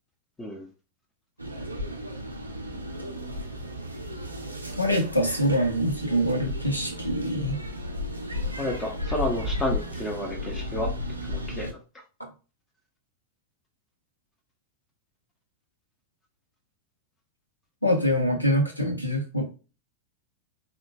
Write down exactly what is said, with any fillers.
晴れた空に広がる景色。晴れた空の下に広がる景色はとても綺麗だった。カーテンを開けなくても気づくこ